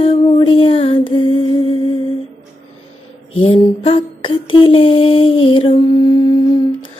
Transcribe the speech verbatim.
முடியாது. என் பக்கத்திலே இரும்